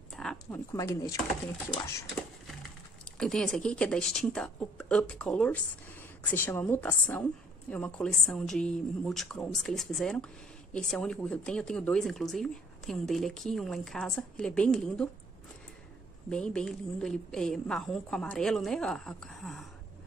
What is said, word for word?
tá? O único magnético que eu tenho aqui, eu acho. Eu tenho esse aqui, que é da extinta Up Colors, que se chama Mutação. É uma coleção de multicromos que eles fizeram. Esse é o único que eu tenho, eu tenho dois, inclusive. Tem um dele aqui e um lá em casa. Ele é bem lindo. Bem, bem lindo. Ele é marrom com amarelo, né? A, a,